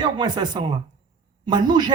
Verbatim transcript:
Tem alguma exceção lá. Mas no